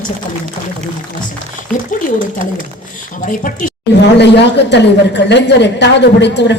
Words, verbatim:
எப்படி ஒரு தலைவர் அவரை பற்றி வாழையாக தலைவர் கலைஞர் எட்டாவது படித்தவர்கள்